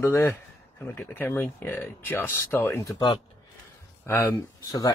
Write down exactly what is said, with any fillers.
Under there, can I get the camera in? Yeah, just starting to bud. Um, so that